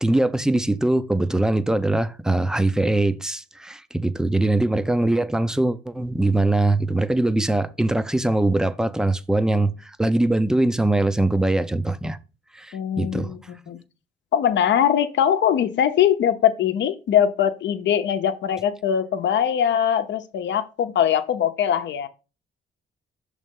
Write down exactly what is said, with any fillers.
tinggi apa sih di situ? Kebetulan itu adalah uh, H I V AIDS kayak gitu. Jadi nanti mereka ngelihat langsung gimana gitu. Mereka juga bisa interaksi sama beberapa transpuan yang lagi dibantuin sama L S M Kebaya contohnya. Hmm. Gitu. Oh menarik, kamu kok bisa sih dapat ini, dapat ide ngajak mereka ke Kebaya, terus ke Yakum. Kalau Yakum oke lah ya.